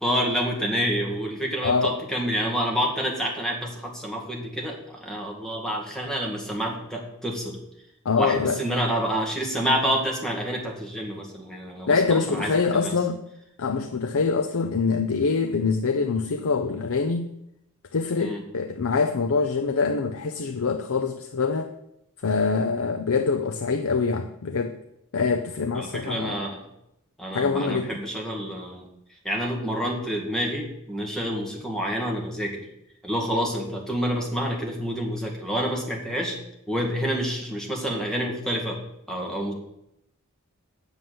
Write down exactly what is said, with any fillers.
باور لا متناهي، والفكره بقى اه. بتقعد تكمل. يعني انا بقعد ثلاث ساعات وانا قاعد بس حاطط السماعه في ودني كده. يا الله بقى على الخنقه لما السماعه ت- تفصل، اه واحس ان لا. انا ابقى اشيل السماعه بقى وابدا اسمع الاغاني بتاعت الجيم مثلا. يعني انا لا انت مش مثلا عايز متخيل ابقى ريلاكس. اصلا، اه مش متخيل اصلا ان قد ايه بالنسبه لي الموسيقى والاغاني بتفرق امم. آه، معايا في موضوع الجيم ده. انا ما بحسش بالوقت خالص بسببها، فبجد ببقى سعيد قوي يعني بجد. لا بتفرق معايا على فكره الصراحه، انا حاجه انا مهمه انا بحب جدا. اشغل. يعني انا اتمرنت دماغي ان انا اشغل موسيقى معينه وانا بذاكر. اللي هو خلاص انت طول ما انا بسمعها انا كده في مود المذاكره. لو انا ما سمعتهاش، وهنا مش مش مثلا اغاني مختلفه او او